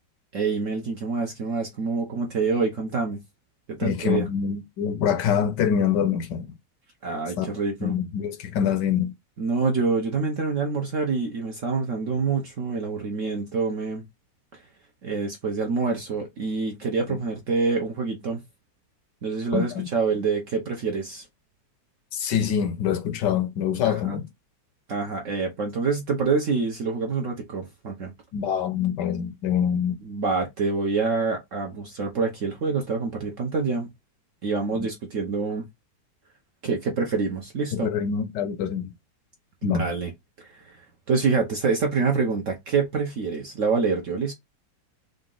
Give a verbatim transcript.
Hey Melkin, ¿qué más? ¿Qué más? ¿Cómo, cómo te ha ido hoy? Contame. ¿Qué tal Y tu que día? por acá terminando de almorzar. Ay, qué Está, rico. es que andas haciendo. No, yo, yo también terminé de almorzar y, y me estaba matando mucho el aburrimiento me, eh, después de almuerzo y quería proponerte un jueguito. No sé si lo has Contame. escuchado, el de ¿qué prefieres? Sí, sí, lo he escuchado, lo he usado Ajá. también. Ajá. Eh, pues entonces, ¿te parece si, si lo jugamos un ratico? Ok. Va, me parece. De un- Va, te voy a, a mostrar por aquí el juego, te voy a compartir pantalla y vamos discutiendo qué, qué preferimos. ¿Qué ¿Listo? preferimos cada situación? Va. Dale. Entonces, fíjate, esta, esta primera pregunta, ¿qué prefieres? La voy a leer yo, ¿listo?